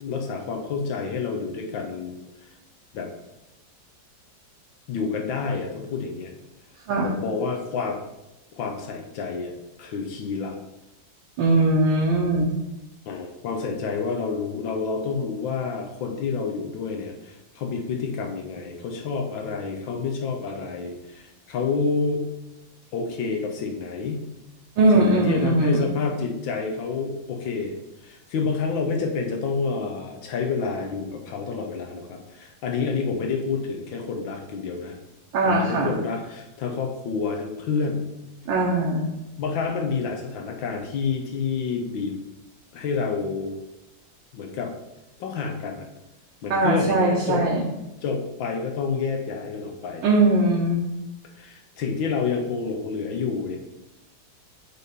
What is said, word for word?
รักษาความเข้าใจให้เราอยู่ด้วยกันแบบอยู่กันได้อะต้องพูดอย่างเงี้ยผมมองว่าความความใส่ใจอะคือคีย์หลักความใส่ใจว่าเรารู้เราเราต้องรู้ว่าคนที่เราอยู่ด้วยเนี่ยเขามีพฤติกรรมยังไงเขาชอบอะไรเขาไม่ชอบอะไรเขาโอเคกับสิ่งไหนสิ่งที่ทำให้สภาพจิตใจเขาโอเคคือบางครั้งเราไม่จำเป็นจะต้องใช้เวลาอยู่กับเขาตลอดเวลาหรอกครับอันนี้อันนี้ผมไม่ได้พูดถึงแค่คนรักอย่างเดียวนะทั้งคนรักทั้งครอบครัวทั้งเพื่อนบางครั้งมันมีหลายสถานการณ์ที่ที่บีบให้เราเหมือนกับต้องห่างกันอ่ะเหมือนเพื่อนจบจบไปก็ต้องแยกย้ายกันออกไปสิ่งที่เรายังคงหลงเหลืออยู่เนี่ย